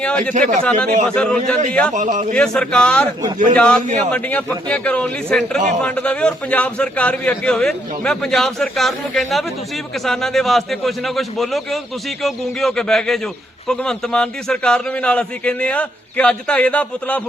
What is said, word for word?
ਜਿੱਥੇ ਕਿਸਾਨਾਂ ਦੀ ਫਸਲ ਰੁਲ ਜਾਂਦੀ ਆ। ਇਹ ਸਰਕਾਰ ਪੰਜਾਬ ਦੀਆਂ ਮੰਡੀਆਂ ਪੱਕੀਆਂ ਕਰਾਉਣ ਲਈ ਸੈਂਟਰ ਵੀ ਫੰਡ ਦੇਵੇ ਔਰ ਪੰਜਾਬ ਸਰਕਾਰ ਵੀ ਅੱਗੇ ਹੋਵੇ। ਮੈਂ ਪੰਜਾਬ ਸਰਕਾਰ ਨੂੰ ਕਹਿੰਦਾ ਵੀ ਤੁਸੀਂ ਵੀ ਕਿਸਾਨਾਂ ਦੇ ਵਾਸਤੇ ਕੁਛ ਨਾ ਕੁਛ ਬੋਲੋ, ਕਿਉਂ ਤੁਸੀਂ ਕਿਉਂ ਗੂੰਗੇ ਹੋ ਕੇ ਬਹਿ ਗਏ ਜੋ। ਭਗਵੰਤ ਮਾਨ ਦੀ ਸਰਕਾਰ ਨੂੰ ਵੀ ਨਾਲ ਅਸੀਂ ਕਹਿੰਦੇ ਆ ਕਿ ਅੱਜ ਤਾਂ ਇਹਦਾ ਪੁਤਲਾ